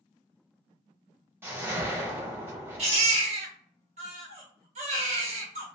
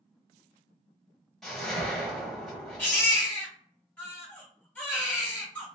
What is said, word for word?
(no speech)